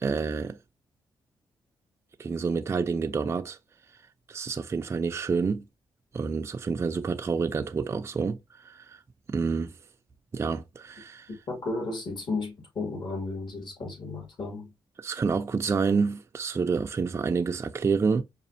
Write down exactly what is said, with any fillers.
äh, gegen so ein Metallding gedonnert. Das ist auf jeden Fall nicht schön und ist auf jeden Fall ein super trauriger Tod auch so. Mm, ja, Ich habe gehört, dass sie ziemlich betrunken waren, während sie das Ganze gemacht haben. das kann auch gut sein. Das würde auf jeden Fall einiges erklären.